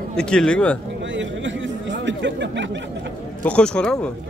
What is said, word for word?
ikki yillikmi? Bu qo'shqo'raq bu?